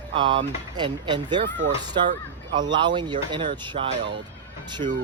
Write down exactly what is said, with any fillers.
um, and, and therefore start allowing your inner child to